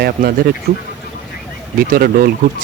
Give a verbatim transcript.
আপনাদের একটু ভিতরে ডোল ঘুরছে।